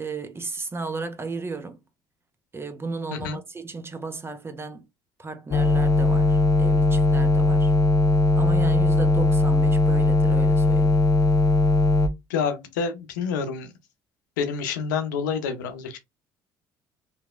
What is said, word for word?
e, istisna olarak ayırıyorum. E, bunun Hı hı. olmaması için çaba sarf eden partnerler de var, evli çiftler de var. Ama yani yüzde doksan beş böyledir, öyle söyleyeyim. Ya bir de bilmiyorum, benim işimden dolayı da birazcık